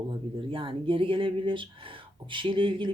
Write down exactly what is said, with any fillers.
olabilir. Yani geri gelebilir. O kişiyle ilgili